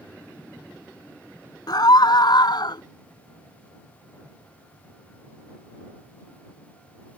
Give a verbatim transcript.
(no speech)